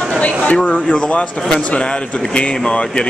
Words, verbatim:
You were, you were the last defenseman added to the game, uh, getting